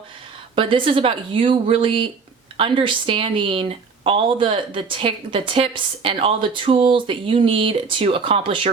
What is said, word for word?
but this is about you really understanding all the the, t the tips and all the tools that you need to accomplish your